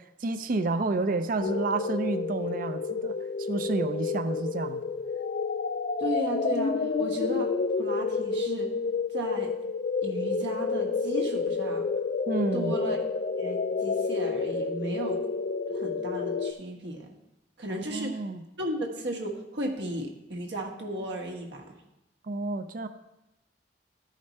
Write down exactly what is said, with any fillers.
机器，然后有点像是拉伸运动那样子的，是不是有一项是这样的？对呀，对呀，我觉得普拉提是在瑜伽的基础上多嗯。了一些机械而已，没有很大的区别，可能就是哦。动的次数会比瑜伽多而已吧。哦，这样。